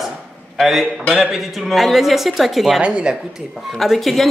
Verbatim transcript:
Allez, bon appétit tout le monde. Allez, vas-y, assieds-toi, Kélian. Warren, il a goûté par contre. Ah, mais Kélian,